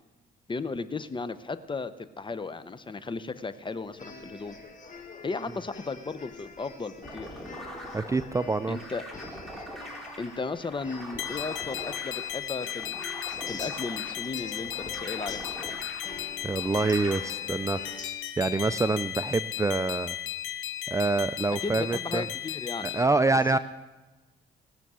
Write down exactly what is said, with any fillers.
بينقل الجسم يعني في حته تبقى حلوه، يعني مثلا يخلي شكلك حلو مثلا في الهدوم. هي حتى صحتك برضه بتبقى افضل بكتير. اكيد طبعا اه. انت انت مثلا ايه اكتر اكله بتحبها في ال... في الاكل السمين اللي انت لسه قايل عليه مثلا؟ والله استنى، يعني مثلا بحب آه آه لو اكيد فاهم بتحب انت. حاجات كتير يعني. اه يعني